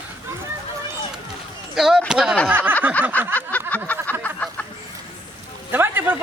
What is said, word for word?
Давайте